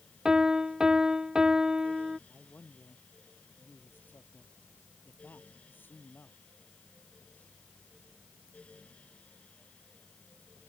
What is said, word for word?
I wonder if you struck up the bat soon enough.